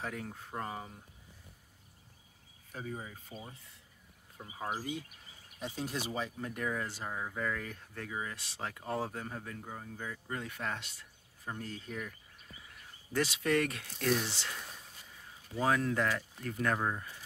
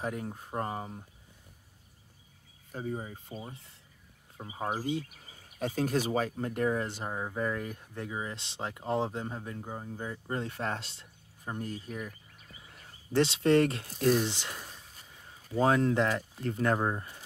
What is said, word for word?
cutting from February fourth from Harvey. I think his white Madeiras are very vigorous. Like all of them have been growing very really fast for me here. This fig is one that you've never